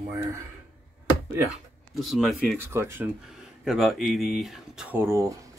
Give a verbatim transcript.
somewhere. But yeah, this is my Phoenix collection. Got about eighty total